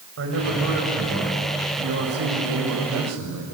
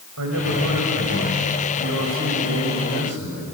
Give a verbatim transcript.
Heute bedeutet etwas, nur sie geben Wissen.